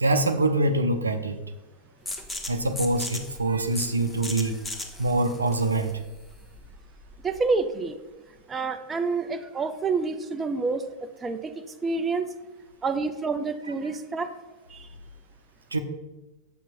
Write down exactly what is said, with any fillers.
That's a good way to look at it. I suppose it forces you to be more observant. Definitely. Uh, and it often leads to the most authentic experience away from the tourist trap. True.